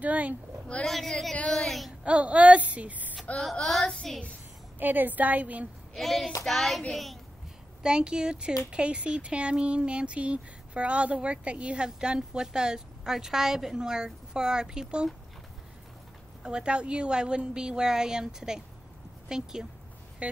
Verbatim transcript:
Doing? What is it doing? Oosis. Oosis. It is diving. It is diving. Thank you to Casey, Tammy, Nancy for all the work that you have done with us, our tribe and our, for our people. Without you, I wouldn't be where I am today. Thank you.